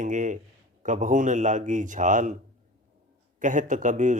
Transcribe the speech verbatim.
कबहू न लागी झाल, कहत कबीर